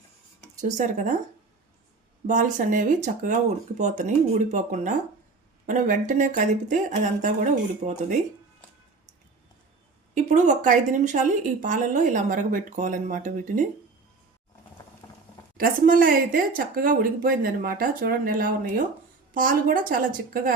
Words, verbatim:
చూసారు కదా, బాల్స్ అనేవి చక్కగా ఉడికిపోతున్నాయి. ఊడిపోకుండా మనం వెంటనే కదిపితే అదంతా కూడా ఊడిపోతుంది. ఇప్పుడు ఒక ఐదు నిమిషాలు ఈ పాలల్లో ఇలా మరగబెట్టుకోవాలన్నమాట వీటిని. రసమలై అయితే చక్కగా ఉడికిపోయిందనమాట. చూడండి ఎలా ఉన్నాయో. పాలు కూడా చాలా చిక్కగా